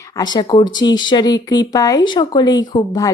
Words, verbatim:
আশা করছি ঈশ্বরের কৃপায় সকলেই খুব ভালো